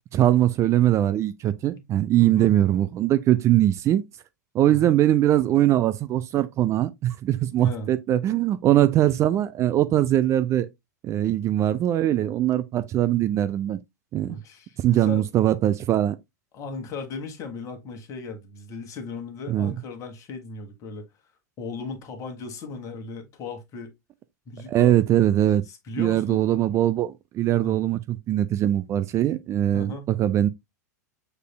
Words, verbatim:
çalma söyleme de var, iyi kötü. Yani iyiyim demiyorum bu konuda. Kötünün iyisiyim. O yüzden benim biraz oyun havası, dostlar konağı, biraz Evet. muhabbetler ona ters ama e, o tarz yerlerde e, ilgim vardı. O öyle. Onların parçalarını dinlerdim ben. E, Sincan Sen Mustafa Taş falan. Ankara demişken benim aklıma şey geldi. Biz de lise döneminde Evet. Ankara'dan şey dinliyorduk böyle. Oğlumun tabancası mı ne, öyle tuhaf bir müzik vardı. Evet, evet, evet. Biliyor İleride musun? oğluma bol bol ileride Aha. oğluma çok dinleteceğim bu parçayı. Ee, Aha. mutlaka ben